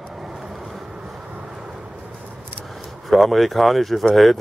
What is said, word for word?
Für amerikanische Verhältnisse